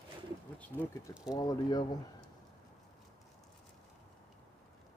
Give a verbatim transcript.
Let's look at the quality of them.